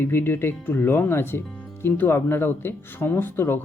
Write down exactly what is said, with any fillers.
এই ভিডিওটা একটু লং আছে, কিন্তু আপনারা ওতে সমস্ত রকম